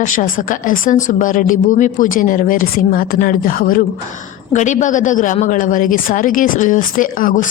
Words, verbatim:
ಶಾಸಕ S N Subbareddy ಭೂಮಿ ಪೂಜೆ ನೆರವೇರಿಸಿ ಮಾತನಾಡಿದ ಅವರು, ಗಡಿಭಾಗದ ಗ್ರಾಮಗಳವರೆಗೆ ಸಾರಿಗೆ ವ್ಯವಸ್ಥೆ ಹಾಗೂ